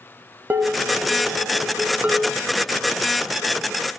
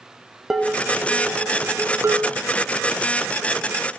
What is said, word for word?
(no speech)